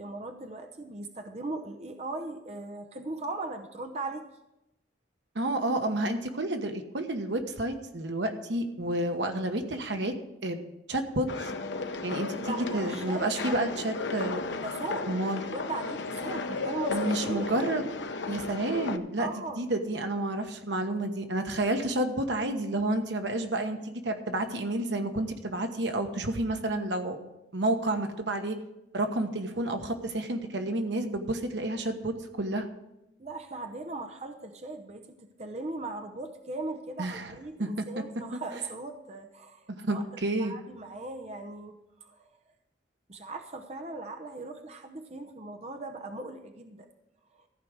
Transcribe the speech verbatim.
الامارات دلوقتي بيستخدموا الاي اي خدمه عملاء بترد عليكي. اه اه آه، ما انت كل دل... كل الويب سايتس دلوقتي و... واغلبيه الحاجات آه، تشات بوتس. يعني انت بتيجي ت... ما بقاش فيه بقى الشات آه، ده صوت امال بيرد عليكي صوت بدون ما مش تتكلمي. مجرد. يا سلام، لا دي اه جديده، دي انا ما اعرفش المعلومه دي. انا تخيلت شات بوت عادي اللي هو انت ما بقاش بقى انت تيجي تب- تبعتي ايميل زي ما كنتي بتبعتي، او تشوفي مثلا لو موقع مكتوب عليه رقم تليفون او خط ساخن تكلمي الناس، بتبصي تلاقيها شات بوتس كلها. لا احنا عدينا مرحلة الشات، بقيتي بتتكلمي مع روبوت كامل كده، هيبريد انسان سواء صوت سواء اوكي. تتفاعلي معاه يعني. مش عارفة فعلا العقل هيروح لحد فين في الموضوع ده، بقى مقلق جدا.